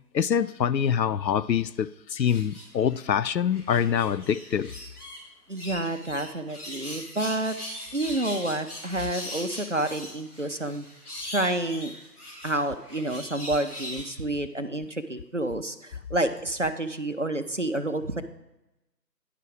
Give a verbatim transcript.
Isn't it funny how hobbies that seem old fashioned are now addictive? Yeah, definitely. But you know what? I have also gotten into some trying out, you know, some board games with an intricate rules like strategy or let's say a role play.